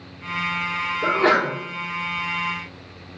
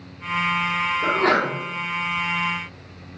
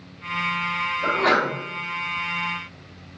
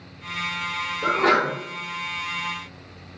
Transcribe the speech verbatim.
(no speech)